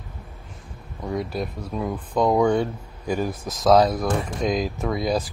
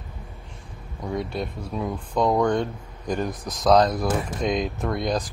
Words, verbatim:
We're diff has moved forward. It is the size of a three S